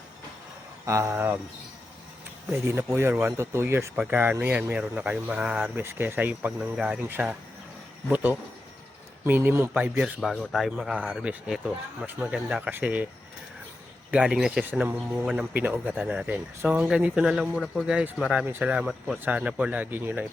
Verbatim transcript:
um, pwede na po yun, one to two years pagka ano yan, meron na kayong ma-harvest. Kesa yung pag nanggaling sa buto, minimum five years bago tayo maka-harvest. Ito, mas maganda kasi galing na siya sa namumunga ng pinaugatan natin. So hanggang dito na lang muna po guys. Maraming salamat po. Sana po lagi nyo lang